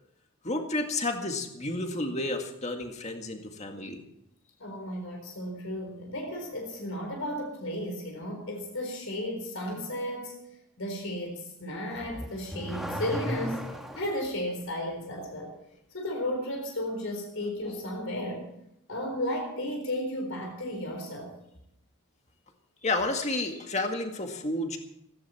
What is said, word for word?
Road trips have this beautiful way of turning friends into family. Oh my God, so true. Because it's not about the place, you know, it's the shade sunsets, the shade snacks, the shade silliness, and the shade sights as well. So the road trips don't just take you somewhere, um, like they take you back to yourself. Yeah, honestly, traveling for food